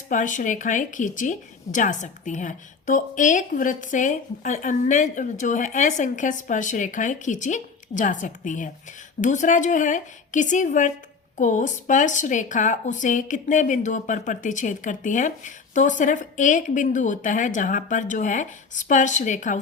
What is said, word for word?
स्पर्श रेखाएं खींची जा सकती हैं। तो एक वृत्त से अन्य जो है असंख्य स्पर्श रेखाएं खींची जा सकती है। दूसरा जो है, किसी वृत्त को स्पर्श रेखा उसे कितने बिंदुओं पर प्रतिच्छेद करती है, तो सिर्फ एक बिंदु होता है जहां पर जो है स्पर्श रेखा